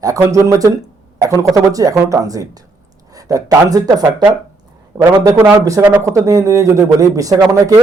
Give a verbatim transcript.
এখন জন্মেছেন, এখন কথা বলছি, এখনও ট্রানজিট। তা ট্রানজিটটা ফ্যাক্টর। এবার আবার দেখুন, আমার বিশাখা নক্ষত্র নিয়ে নিয়ে যদি বলি, বিশাখা মানে কে?